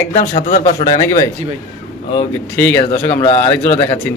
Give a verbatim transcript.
একদম সাত হাজার পাঁচশো টাকা নাকি ভাই? জি ভাই। ওকে ঠিক আছে দর্শক, আমরা আরেক জোড়া দেখাচ্ছি।